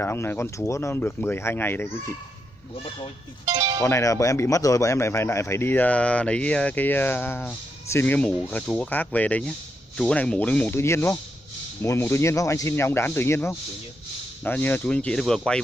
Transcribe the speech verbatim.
Ông này con chúa nó được mười hai ngày đây quý chị. Con này là bọn em bị mất rồi, bọn em lại phải lại phải đi uh, lấy cái uh, xin cái mủ chúa khác về đấy nhé. Chúa này mủ nó mủ tự nhiên đúng không? Mủ mủ tự nhiên đúng không? Anh xin nhà ông đán tự nhiên đúng không? Tự nhiên. Đó như chú anh chị vừa quay